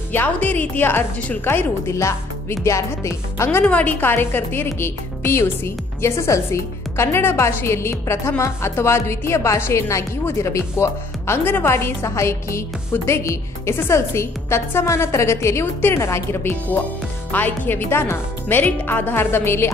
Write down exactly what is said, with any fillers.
ಯಾವುದೇ ರೀತಿಯ ಅರ್ಜಿ ಶುಲ್ಕ ಇರುವುದಿಲ್ಲ. ವಿದ್ಯಾರ್ಹತೆ: ಅಂಗನವಾಡಿ ಕಾರ್ಯಕರ್ತೆಯರಿಗೆ ಪಿಯುಸಿ, ಎಸ್ಎಸ್ಎಲ್ಸಿ, ಕನ್ನಡ ಭಾಷೆಯಲ್ಲಿ ಪ್ರಥಮ ಅಥವಾ ದ್ವಿತೀಯ ಭಾಷೆಯನ್ನಾಗಿ ಓದಿರಬೇಕು. ಅಂಗನವಾಡಿ ಸಹಾಯಕಿ ಹುದ್ದೆಗೆ ಎಸ್ಎಸ್ಎಲ್ಸಿ ತತ್ಸಮಾನ ತರಗತಿಯಲ್ಲಿ ಉತ್ತೀರ್ಣರಾಗಿರಬೇಕು. ಆಯ್ಕೆಯ ವಿಧಾನ: ಮೆರಿಟ್ ಆಧಾರದ ಮೇಲೆ